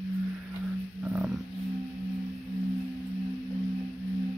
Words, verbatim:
Um,